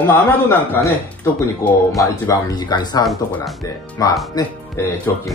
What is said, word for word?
まあ、雨戸なんかね、特にこう、まあ、一番身近に触るとこなんで、まあね、えー、チョーキン